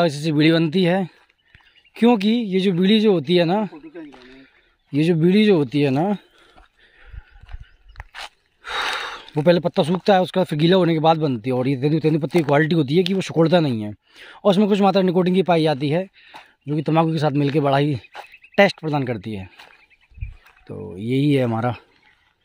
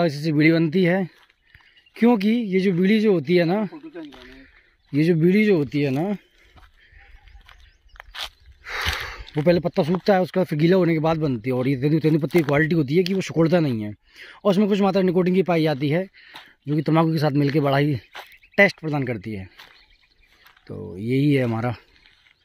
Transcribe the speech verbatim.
इससे बीड़ी बनती है, क्योंकि ये जो बीड़ी जो होती है ना ये जो बीड़ी जो होती है ना वो पहले पत्ता सूखता है, उसका फिर गीला होने के बाद बनती है। और ये तेंदू तेंदू पत्ती की क्वालिटी होती है कि वो सिकुड़ता नहीं है और उसमें कुछ मात्रा निकोटीन की पाई जाती है जो कि तंबाकू के साथ मिलकर बड़ा ही टेस्ट प्रदान करती है। तो यही है हमारा